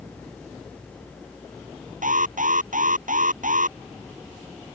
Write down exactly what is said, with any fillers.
(no speech)